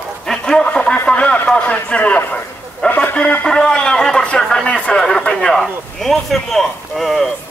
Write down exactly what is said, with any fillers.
и тех, кто представляет наши интересы. Это территориальная выборчая комиссия Ирпеня. Мусимо